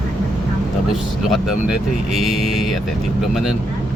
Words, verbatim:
Tapos lukat naman dito eh, attentive naman nun.